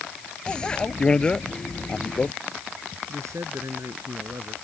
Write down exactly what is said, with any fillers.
Oh, wow. You want to do it? Um, look. They said that in the, you know, love it.